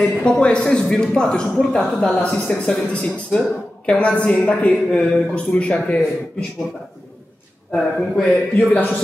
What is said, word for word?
e può essere sviluppato e supportato dalla System settantasei, che è un'azienda che eh, costruisce anche P C portatili. Eh, comunque io vi lascio